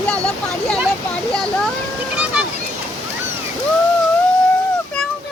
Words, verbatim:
आलं पाणी आलं पाणी आलं